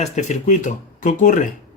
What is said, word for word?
este circuito. ¿Qué ocurre?